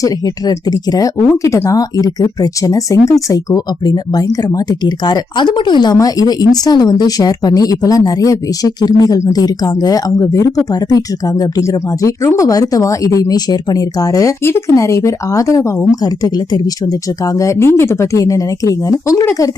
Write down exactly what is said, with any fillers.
Master Hitler திணிக்கிற உன்கிட்டதான் இருக்கு பிரச்சனை செங்கல் சைக்கோ அப்படின்னு பயங்கரமா திட்டிருக்காரு. அது மட்டும் இல்லாம இவ இன்ஸ்டால வந்து ஷேர் பண்ணி இப்பெல்லாம் நிறைய விஷ கிருமிகள் வந்து இருக்காங்க, அவங்க வெறுப்ப பரப்பிட்டு இருக்காங்க அப்படிங்கிற மாதிரி ரொம்ப வருத்தமா இதையுமே ஷேர் பண்ணிருக்காரு. இதுக்கு நிறைய பேர் ஆதரவாவும் கருத்துக்களை தெரிவிச்சுட்டு வந்துட்டு இருக்காங்க. நீங்க இதை பத்தி என்ன நினைக்கிறீங்கன்னு உங்களோட கருத்து